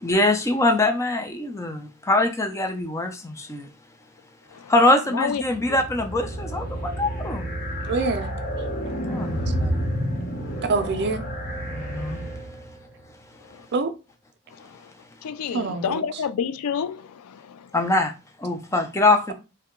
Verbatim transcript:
Yeah, she wasn't that mad either. Probably because it got to be worth some shit. Hold on, it's the bitch getting beat up in the bushes? Hold the fuck up. Where? Oh, over here. Oh. Kiki, oh, don't let her beat you. I'm not. Oh, fuck. Get off him.